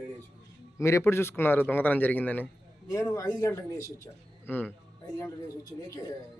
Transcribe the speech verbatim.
మీరు ఎప్పుడు చూసుకున్నారు దొంగతనం జరిగిందని? నేను ఐదు గంటలకు లేచి వచ్చాను. ఐదు గంటలకు లేచి వచ్చేకి